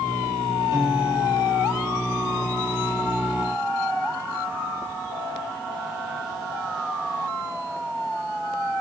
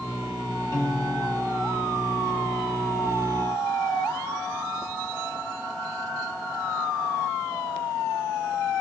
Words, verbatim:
(no speech)